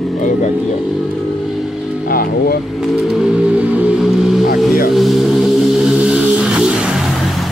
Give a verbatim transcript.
Olha aqui, ó. A rua. Aqui, ó.